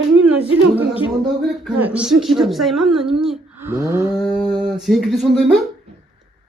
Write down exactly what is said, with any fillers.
Bilmiyorum, zilyon kim? Ondan gerek. Şimdi kitap saymam da, ne? Aa, seninki de sondayım mı?